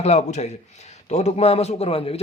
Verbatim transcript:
દાખલાઓ પૂછાય છે. તો ટૂંકમાં આમાં શું કરવાનું છે?